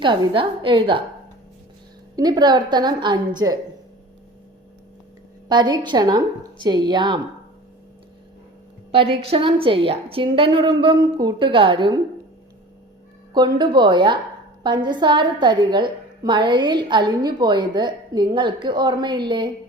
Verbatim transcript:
കവിത എഴുതാം. ഇനി പ്രവർത്തനം അഞ്ച്, പരീക്ഷണം ചെയ്യാം. പരീക്ഷണം ചെയ്യാം. ചിണ്ടനുറുമ്പും കൂട്ടുകാരും കൊണ്ടുപോയ പഞ്ചസാര തരികൾ മഴയിൽ അലിഞ്ഞു പോയത് നിങ്ങൾക്ക് ഓർമ്മയില്ലേ?